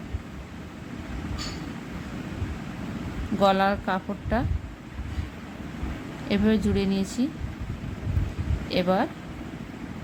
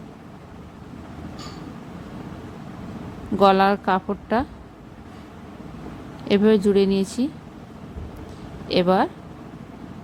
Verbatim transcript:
গলার কাপড়টা এভাবে জুড়ে নিয়েছি। এবার